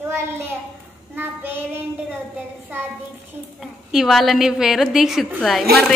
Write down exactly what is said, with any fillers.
నా పేరేంటిదో తెలుసా? దీక్షిత్. ఇవాళ నీ పేరు దీక్షిత్ సాయి. మరి